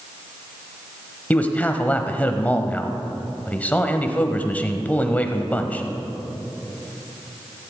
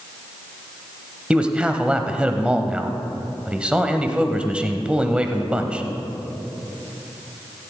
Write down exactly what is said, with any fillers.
He was half a lap ahead of them all now, but he saw Andy Foger's machine pulling away from the bunch.